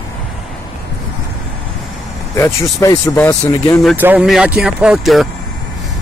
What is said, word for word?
That's your spacer bus, and again, they're telling me I can't park there.